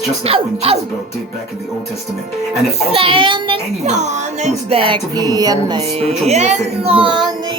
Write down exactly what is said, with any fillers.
Just like when Jezebel did back in the Old Testament. And it also means anyone who is actively involved in spiritual warfare in the Lord.